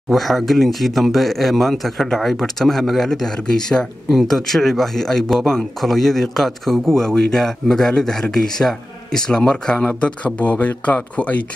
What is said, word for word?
waxaa gelinkii dambe ee maanta ka dhacay bartamaha magaalada Hargeysa in dad shicib ahi ay boobaan koloyadii qaadka ugu waaweynaa magaalada Hargeysa isla markaana dadka boobay qaadku ay